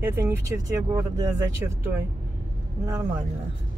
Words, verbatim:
Это не в черте города, а за чертой. Нормально.